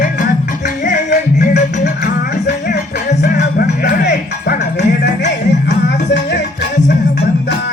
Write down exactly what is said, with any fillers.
ஆசையை பேச வந்தாய் பணவேடனே ஆசையை பேச வந்தாய்